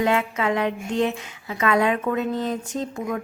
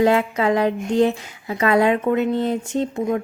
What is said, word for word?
black colour দিয়ে colour করে নিয়েছি পুরো